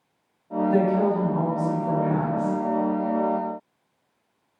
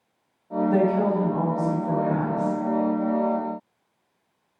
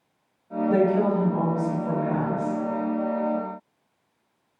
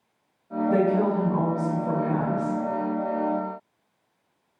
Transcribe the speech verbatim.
They killed him also for Paris.